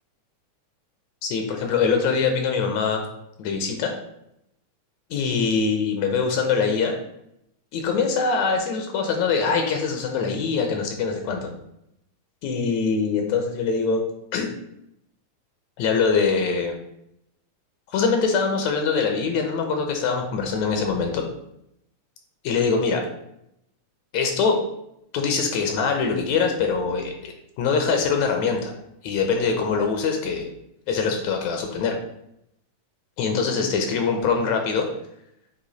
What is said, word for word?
Sí, por ejemplo, el otro día vino mi mamá de visita y me ve usando la I A y comienza a decir sus cosas, ¿no? De, ay, ¿qué haces usando la I A? Que no sé qué, no sé cuánto. Y entonces yo le digo, le hablo de... Justamente estábamos hablando de la Biblia, no me acuerdo qué estábamos conversando en ese momento. Y le digo, mira, esto tú dices que es malo y lo que quieras, pero eh, no deja de ser una herramienta. Y depende de cómo lo uses, que es el resultado que vas a obtener. Y entonces este, escribo un prompt rápido